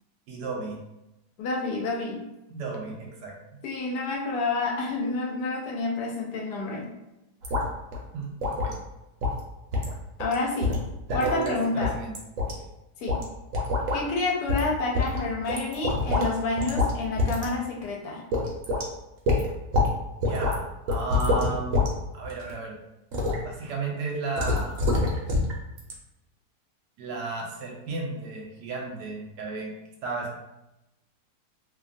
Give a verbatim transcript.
Y Domi. Dobby, Dobby. Domi, exacto. Sí, no me acordaba, no, no lo tenía presente el nombre. Ahora sí, Dale, cuarta la, la pregunta. siguiente. Sí. ¿Qué criatura ataca a Hermione en los baños en la cámara secreta? Ya. Um, a ver, a ver, a ver. Básicamente es la. La serpiente gigante que, había, que estaba